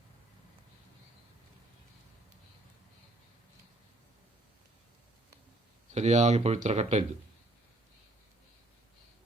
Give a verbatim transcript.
ಸರಿಯಾಗಿ ಪವಿತ್ರ ಕಟ್ಟಾಯಿತು.